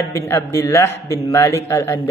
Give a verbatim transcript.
bin Abdullah bin Malik al-Andalus